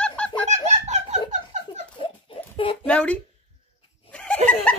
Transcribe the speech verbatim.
मैं उड़ी